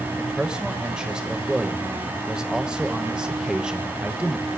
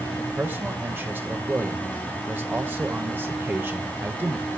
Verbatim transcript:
The personal interest of William was also on this occasion quite diminished.